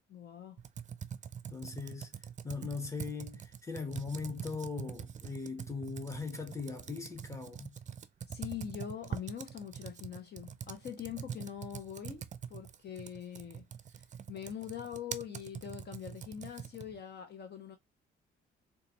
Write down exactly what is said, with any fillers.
Wow. Entonces, no, no sé si en algún momento eh, tú has hecho actividad física o... Sí, yo, a mí me gusta mucho ir al gimnasio. Hace tiempo que no voy porque me he mudado y tengo que cambiar de gimnasio. Ya iba con una